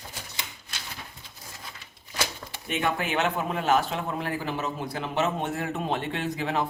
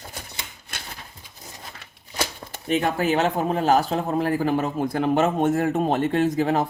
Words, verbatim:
एक आपका ये वाला फॉर्मूला, लास्ट वाला फॉर्मूला देखो, नंबर ऑफ मोल्स का, number of moles equal two molecules given of